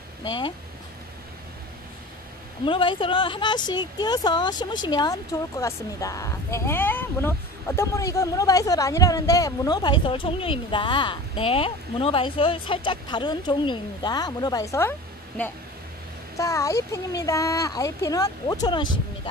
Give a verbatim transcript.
네. 문어바이트는 하나씩 끼워서 심으시면 좋을 것 같습니다. 네. 문어, 어떤 분은 이건 문어바이솔 아니라는데 문어바이솔 종류입니다. 네. 문어바이솔 살짝 다른 종류입니다. 문어바이솔. 네. 자, 아이핀입니다. 아이핀은 오천 원씩입니다.